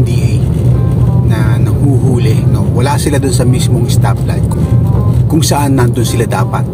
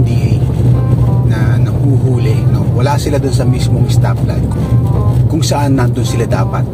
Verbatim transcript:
hindi na nahuhuli, no? Wala sila dun sa mismong stoplight kung, kung saan nandun sila dapat.